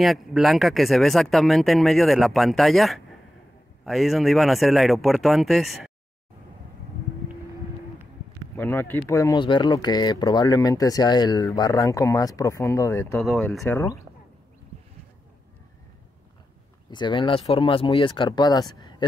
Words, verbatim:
Blanca que se ve exactamente en medio de la pantalla. Ahí es donde iban a hacer el aeropuerto antes. Bueno, aquí podemos ver lo que probablemente sea el barranco más profundo de todo el cerro. Y se ven las formas muy escarpadas.